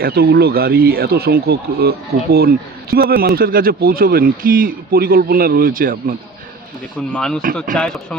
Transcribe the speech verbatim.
এতগুলো গাড়ি, এত সংখ্যক কুপন কিভাবে মানুষের কাছে পৌঁছবেন, কি পরিকল্পনা রয়েছে আপনার? দেখুন, মানুষ তো চায় সবসময়